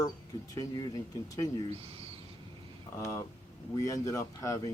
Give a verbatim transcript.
continued and continued, uh, we ended up having